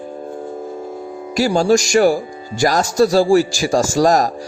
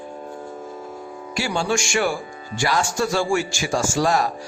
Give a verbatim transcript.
की मनुष्य जास्त जगू इच्छित असला